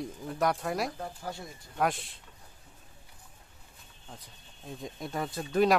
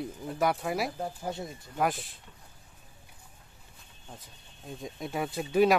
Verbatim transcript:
দাঁত হয় নাই? দাঁত ফাঁস হয়ে গেছে। ফাঁস। আচ্ছা, এই যে এটা হচ্ছে দুই নাম্বার।